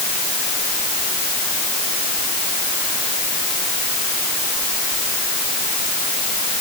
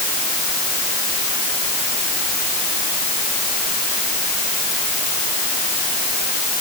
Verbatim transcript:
(no speech)